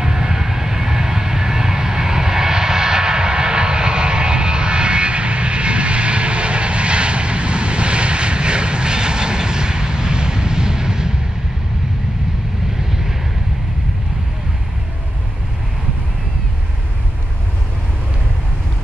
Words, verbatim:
(no speech)